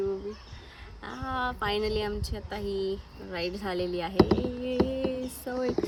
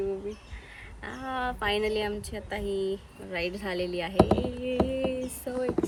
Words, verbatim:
Finally आमची आता ही ride झालेली आहे. सो